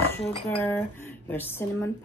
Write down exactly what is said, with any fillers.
sugar, your cinnamon